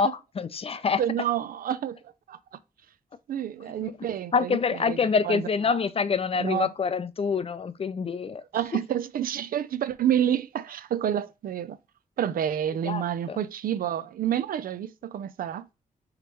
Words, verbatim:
non c'è. No. Sì, dipende, Anche, per- anche dipende perché se no quando... mi sa che non arrivo a No. quarantuno, quindi Se ci ci fermi lì a quella spesa. Però bello, immagino. esatto. Poi il cibo, il menù hai già visto come sarà?